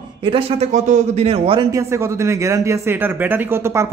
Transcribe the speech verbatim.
এটার সাথে কত দিনের ওয়ারেন্টি আছে, কত দিনের গ্যারান্টি আছে, এটার ব্যাটারি কত পারফরমেন্স